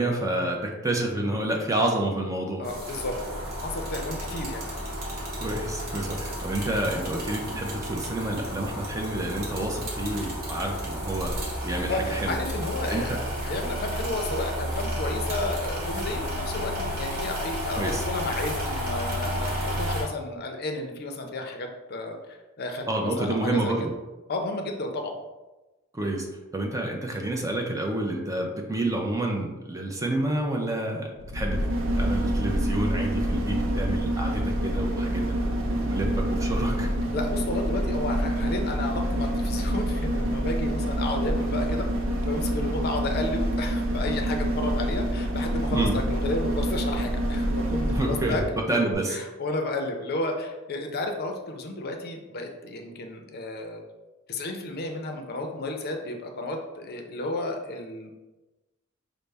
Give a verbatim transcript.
فتكتشف إنه لأ في عظمة في الموضوع. آه بالضبط، حصل تقديم كتير يعني. كويس، كويس أوي. طب أنت أنت قُلت لي بتحب تدخل السينما لأفلام أحمد حلمي لإن أنت واثق فيه وعارف إن هو بيعمل حاجة حلوة. عارف إن هو أنت بيعمل أفلام حلوة سواء أفلام كويسة كوميدية وفي نفس الوقت يعني فيها أي أنا كويس. بادخلها مع عيلتي ما ما باكونش مثلًا قلقان إن في مثلًا فيها حاجات آآ آه، خارجين النقطة مثلًا دي أو حاجة مهمة زي كده. برضه. آه مهمة جدًا طبعًا. كويس. طب أنت أنت خلّيني أسألك الأول، أنت بتميل عمومًا للسينما والّا بتحب تتابع التلفزيون عادي في البيت، تعمل قعدتك كده وحاجاتك ولابك وفشارك؟ لأ بُص هو دلوقتي هو حاليًا أنا علاقتي مع التلفزيون لمّا باجي مثلًا أقعد آكل بقى كده، بامسك الريموت أقعد أقلِّب في أي حاجة أتفرّج عليها لحد ما أخلّص إمم. أكل، غالبًا ما بابصش على حاجة، باكون خلصت أوكي، أكل بتقلِّب بس. وأنا باقلِّب، اللي هو أ أنت عارف قنوات التلفزيون دلوقتي بقت يمكن آآ تسعين في المِيّة منها من قنوات نايل سات بيبقى قنوات آآ اللي هو ال